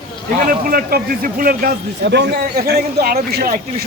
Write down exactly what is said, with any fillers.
এখানে ফুলের টপ দিছি, ফুলের গাছ দিছি এবং এখানে কিন্তু আরো বিষয় একটি